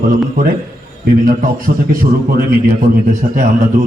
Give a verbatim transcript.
অবলম্বন করে বিভিন্ন টক শো থেকে শুরু করে মিডিয়া কর্মীদের সাথে আমরা